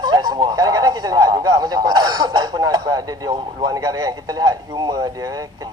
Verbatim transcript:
Saya semua. Kadang-kadang kita lihat juga macam saya pernah ada di luar negara kan, kita lihat humor dia.